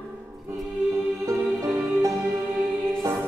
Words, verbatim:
(no speech)